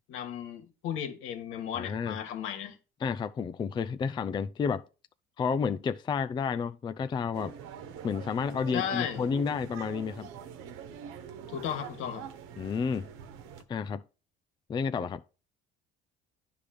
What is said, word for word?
นำพวก ดี เอ็น เอ Memoir เนี่ยมาอาทำใหม่นะ อา ครับ ผม ผมเคยได้ข่าวเหมือนกันที่แบบเขาเหมือนเก็บซากได้เนาะ แล้วก็จะเอาแบบเหมือนสามารถเอา ดี ใช เอ็น เอ มา ่ cloning ได้ ประมาณนี้ไหมครับ? ถูกต้องครับ ถูกต้องครับ อืม อา ครับ แล้วยังไงต่อเหรอครับ?